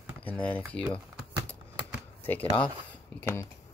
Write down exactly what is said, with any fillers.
And then if you take it off, you can